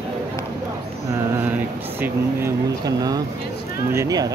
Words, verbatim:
किसी मूल का नाम तो मुझे नहीं आ रहा।